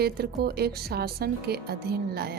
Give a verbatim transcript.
क्षेत्र को एक शासन के अधीन लाया।